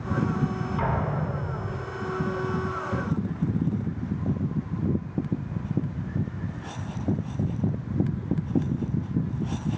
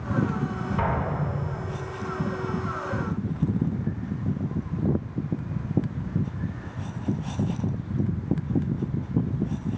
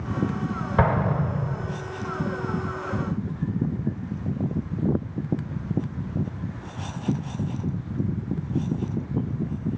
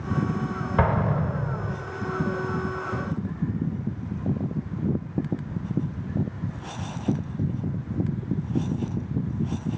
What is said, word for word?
(no speech)